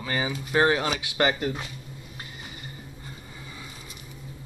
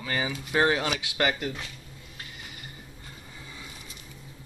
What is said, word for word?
Man, very unexpected.